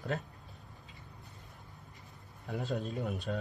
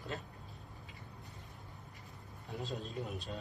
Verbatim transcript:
है हेर्नुहोस् सजिलो हुन्छ।